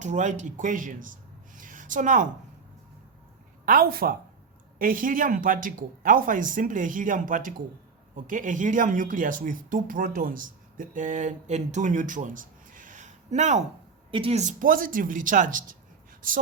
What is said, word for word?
to write equations. So now, alpha, a helium particle. Alpha is simply a helium particle, okay? A helium nucleus with two protons and two neutrons. Now, it is positively charged.